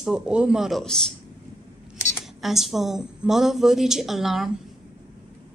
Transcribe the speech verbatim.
for all models. As for motor voltage alarm,